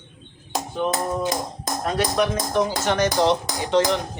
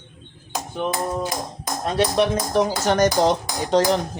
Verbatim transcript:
So, ang guide bar nitong isa na ito, ito yun.